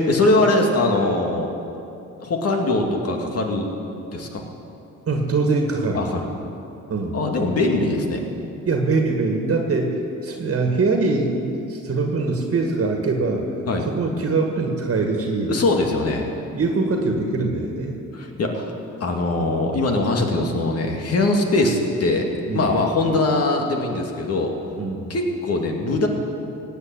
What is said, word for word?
え、それはあれですか、あの保管料とかかかるんですか？うん、当然かかる。うん、あ、でも便利ですね。いや、便利便利。だって、部屋にその分のスペースが空けば、はい、そこを違う分に使えるし、そうですよね。有効活用できるんだよね。いや、あのー、今でも話したけど、そのね、部屋のスペースって、まあまあ、本棚でもいいんですけど、うん、結構ね、無駄